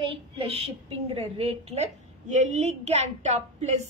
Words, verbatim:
plus shipping rate le elegant plus